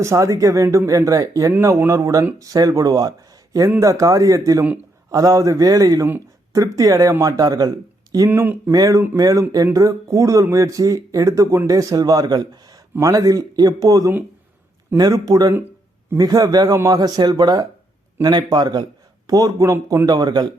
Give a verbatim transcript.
சாதிக்க வேண்டும் என்ற எண்ண உணர்வுடன் செயல்படுவார். எந்த காரியத்திலும் அதாவது வேலையிலும் திருப்தி அடைய மாட்டார்கள். இன்னும் மேலும் மேலும் என்று கூடுதல் முயற்சி எடுத்துக்கொண்டே செல்வார்கள். மனதில் எப்போதும் நெருப்புடன் மிக வேகமாக செயல்பட நினைப்பார்கள். போர்க்குணம் கொண்டவர்கள்.